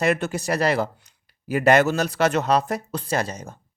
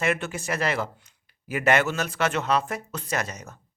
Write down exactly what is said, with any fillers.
Side तो किससे आ जाएगा, ये डायगोनल्स का जो हाफ है उससे आ जाएगा।